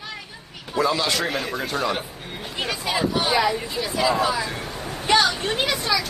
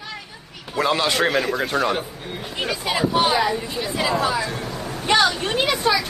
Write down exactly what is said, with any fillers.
When I'm not streaming, we're gonna turn it on. You just hit a car. Yeah, you just hit a car. Yo, you need to start